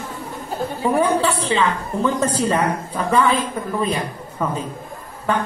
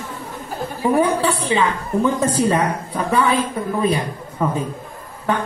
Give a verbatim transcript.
Pumunta sila, pumunta sila sa daing tuluyan. Okay.